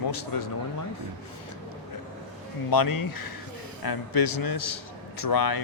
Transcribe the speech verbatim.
Most of us know in life, money and business drive